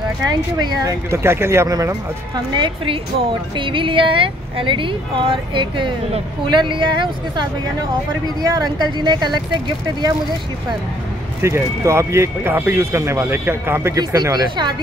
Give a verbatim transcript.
Thank you भैया। तो क्या क्या लिया आपने मैडम आज? हमने एक फ्री वो टीवी लिया है एलईडी और एक कूलर लिया है, उसके साथ भैया ने ऑफर भी दिया और अंकल जी ने एक अलग से गिफ्ट दिया मुझे शिफर। ठीक है, तो आप ये कहाँ पे यूज करने वाले, कहाँ पे गिफ्ट करने वाले? शादी